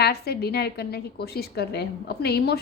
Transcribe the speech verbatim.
प्यार से डिनाई करने की कोशिश कर रहे हैं हम, अपने इमोशन